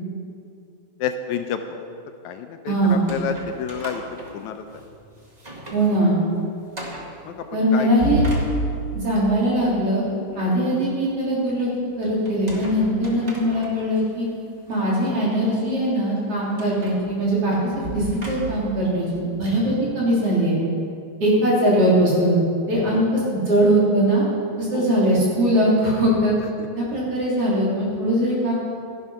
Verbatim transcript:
त्या स्क्रीनच्या पुढं. तर काही ना काही तर आपल्याला शरीराला इफेक्ट होणारच आहे. मग आपण तर काय केलं? मलाही जाणवायला लागलं. आधी-आधी मी त्याला दुर्लक्ष करत गेले. पण नंतर-नंतर मला कळलं, की माझी एनर्जी आहे ना, काम करण्याची म्हणजे बाकीचं फिजिकल काम करण्याची बऱ्यापैकी कमी झाली आहे. एकाच जागेवर बसून. ते अंग कसं जड होतं ना, तसं झालंय. स्थूल अंग होतं, त्या प्रकारे झालं. मग थोडं जरी काम